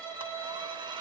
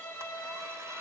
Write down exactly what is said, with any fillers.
(no speech)